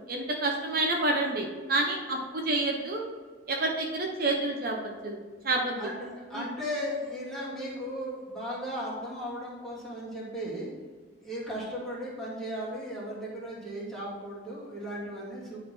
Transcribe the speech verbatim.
ఎంత కష్టమైనా పడండి. కానీ అప్పు చేయొద్దు. ఎవరి దగ్గర చేతులు చాపొద్దు చాపొద్దు. అంటే అంటే ఇలా మీకు బాగా అర్థం అవ్వడం కోసం అని చెప్పి, ఈ కష్టపడి పని చేయాలి, ఎవరి దగ్గర చేయి చాపకూడదు, ఇలాంటివన్నీ సు